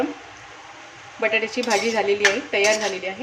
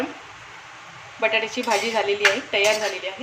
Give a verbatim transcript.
बटाट्याची भाजी झालेली आहे, तयार झालेली आहे.